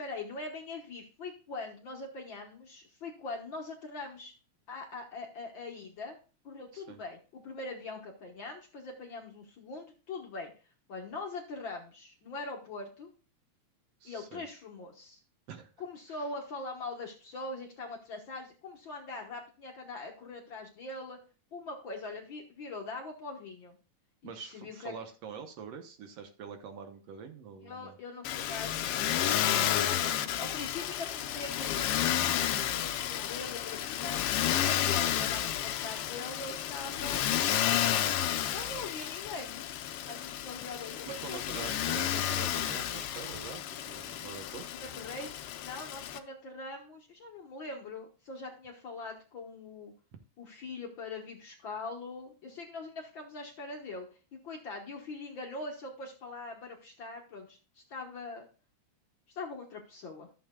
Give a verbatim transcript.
Espera aí, não é bem a vir. Foi quando nós apanhamos, foi quando nós aterramos a, a, a, a ida, correu tudo Sim. bem. O primeiro avião que apanhámos, depois apanhámos um segundo, tudo bem. Quando nós aterramos no aeroporto, ele transformou-se. Começou a falar mal das pessoas e que estavam atrasados, começou a andar rápido, tinha que andar a correr atrás dele. Uma coisa, olha, virou da água para o vinho. Mas falaste que... com ele sobre isso? Disseste para ele acalmar um bocadinho? Ou... Eu, eu não sei. Ao princípio já percebi não ouvi ninguém. Mas quando aterrei? Não, nós quando aterramos, eu já não me lembro se ele já tinha falado com o, o filho para vir buscá-lo. Eu sei que nós ainda ficámos à espera dele. E coitado, e o filho enganou-se, ele pôs para lá a barafustar, pronto, estava, estava outra pessoa.